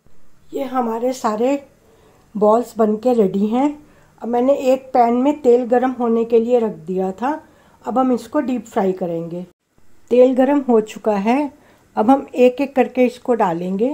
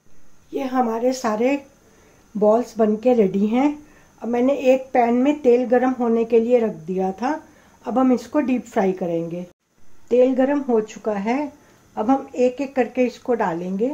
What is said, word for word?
ये हमारे सारे बॉल्स बनके रेडी हैं। अब मैंने एक पैन में तेल गरम होने के लिए रख दिया था। अब हम इसको डीप फ्राई करेंगे। तेल गरम हो चुका है। अब हम एक एक करके इसको डालेंगे।